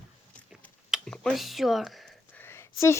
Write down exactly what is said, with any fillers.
Ось що. Це